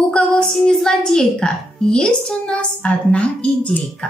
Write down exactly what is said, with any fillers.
У кого вовсе не злодейка, есть у нас одна идейка.